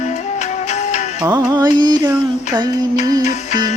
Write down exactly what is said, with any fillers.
ആയിരം കൈനീട്ടി